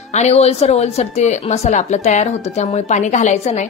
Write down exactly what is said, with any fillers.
आणि ओलसर ओलसर ते मसाला आपला तयार होतो, त्यामुळे पाणी घालायचं नाही.